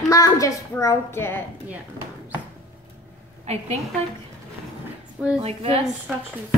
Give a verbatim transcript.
Mom just broke it. Yeah. I think like, With like the this. Instructions.